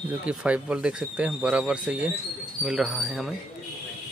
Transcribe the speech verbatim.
जो कि five volt देख सकते हैं बराबर से ये मिल रहा है हमें।